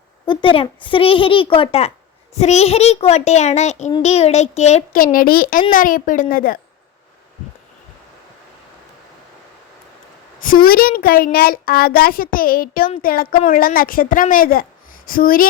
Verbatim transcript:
ഉത്തരം ശ്രീഹരിക്കോട്ട. ശ്രീഹരിക്കോട്ടയാണ് ഇന്ത്യയുടെ Cape Kennedy എന്നറിയപ്പെടുന്നത്. സൂര്യൻ കഴിഞ്ഞാൽ ആകാശത്തെ ഏറ്റവും തിളക്കമുള്ള നക്ഷത്രം ഏത്? സൂര്യൻ